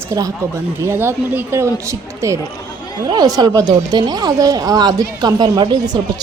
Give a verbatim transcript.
ಅದಕ್ಕೋಸ್ಕರ ಹಾಕೊ ಬಂದ್ವಿ. ಅದಾದಮೇಲೆ ಈ ಕಡೆ ಒಂದು ಚಿಕ್ಕ ತೇರು ಅಂದರೆ ಸ್ವಲ್ಪ ದೊಡ್ಡದೇ, ಅದು ಅದಕ್ಕೆ ಕಂಪೇರ್ ಮಾಡಿ ಇದು ಸ್ವಲ್ಪ